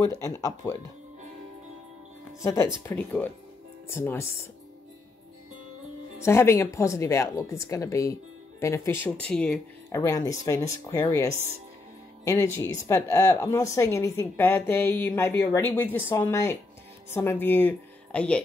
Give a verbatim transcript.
and upward. So that's pretty good. It's a nice... So having a positive outlook is going to be beneficial to you around this Venus Aquarius energies. But uh, I'm not seeing anything bad there. You may be already with your soulmate. Some of you are yet